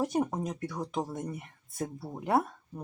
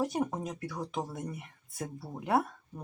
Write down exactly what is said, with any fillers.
Потім у нього підготовлені цибуля,